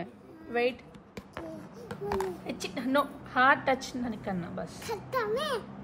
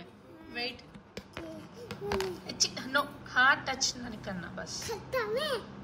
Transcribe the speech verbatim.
Wait. No, hard touch nanikkarna bas.